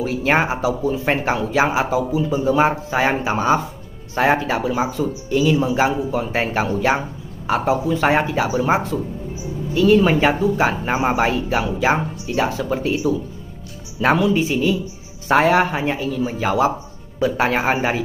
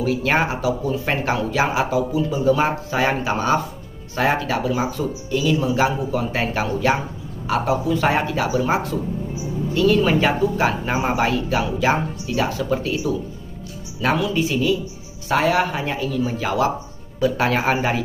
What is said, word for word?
muridnya ataupun fan Kang Ujang ataupun penggemar, saya minta maaf. Saya tidak bermaksud ingin mengganggu konten Kang Ujang, ataupun saya tidak bermaksud ingin menjatuhkan nama baik Kang Ujang, tidak seperti itu. Namun di sini saya hanya ingin menjawab pertanyaan dari